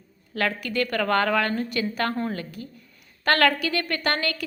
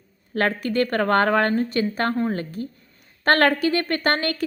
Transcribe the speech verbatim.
ਲੜਕੀ ਦੇ ਪਰਿਵਾਰ ਵਾਲਿਆਂ ਨੂੰ ਚਿੰਤਾ ਹੋਣ ਲੱਗੀ ਤਾਂ ਲੜਕੀ ਦੇ ਪਿਤਾ ਨੇ ਇੱਕ